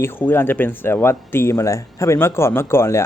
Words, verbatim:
คุยรันจะเป็นแบบว่าตีมอะไรถ้าเป็นเมื่อก่อนเมื่อก่อนเลย